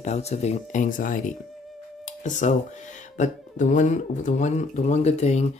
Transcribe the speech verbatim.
bouts of anxiety. So, but the one, the one, the one good thing